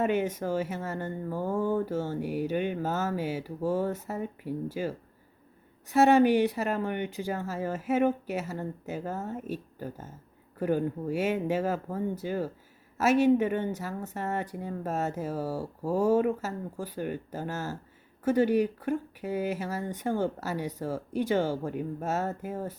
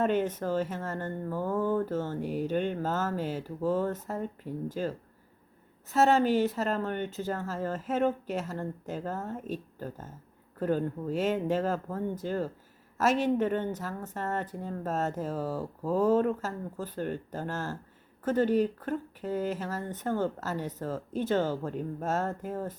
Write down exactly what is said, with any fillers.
아래에서 행하는 모든 일을 마음에 두고 살핀즉 사람이 사람을 주장하여 해롭게 하는 때가 있도다. 그런 후에 내가 본즉 악인들은 장사 지낸 바 되어 거룩한 곳을 떠나 그들이 그렇게 행한 성읍 안에서 잊어버린 바 되었으니